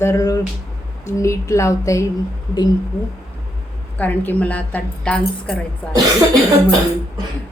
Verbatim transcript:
तर नीट लावता येईल डिंपू, कारण की मला आता डान्स करायचा आहे म्हणून